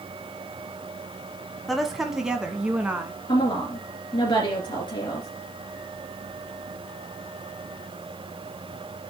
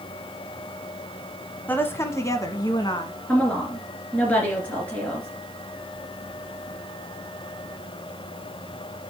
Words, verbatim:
Let us come together, you and I. Come along. Nobody will tell tales.